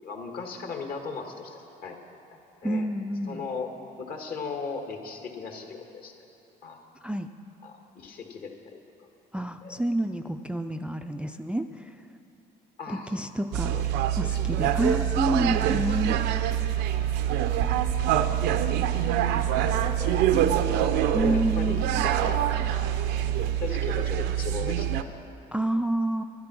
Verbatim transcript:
まあ、昔から港町として栄えているので、その昔の歴史的な資料でしたりとか、はい。あ遺跡だったりとか、あ、そういうのにご興味があるんですね。あ、歴史とかそうお好 process. きで。あ That's it? Well, ー、 whatever. Put it on my list of things. And Yeah. you're asking, Oh, yes, but you're eighteen hundred asking west. not to You do, but some of them don't. やっぱり You're asking, I know. 景色がちょっと違うでした。ああ。